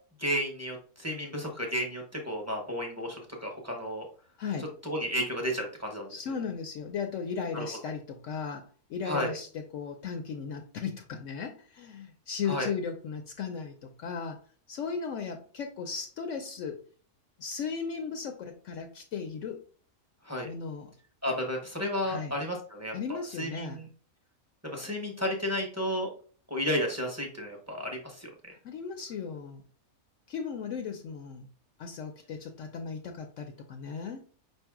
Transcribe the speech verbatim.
原因によ睡眠不足が原因によって、こう、まあ、暴飲暴食とか他のはい。ちょっとこに影響が出ちゃうって感じなんですそうなんね。ですよ。で、あとイライラなるほど。したりとか、イライはい。ラしてこう短気になったりとかね、集はい。中力がつかないとか、そういうのはや結構ストレス、睡眠不足から来ているはい。ものあ、だだそれはありはい。ますよね、やっぱ。ありますよね。睡眠やっぱ睡眠足りてないと、こうイライラしやすいっていうのはやっぱありますよね。ありますよ。気分悪いですもん。朝起きてちょっと頭痛かったりとかね。